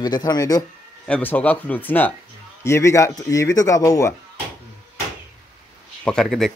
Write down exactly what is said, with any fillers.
बेटे थार में दो ए बसोगा खुलूच ना ये भी गा ये भी तो गाबा हुआ पकड़ के देख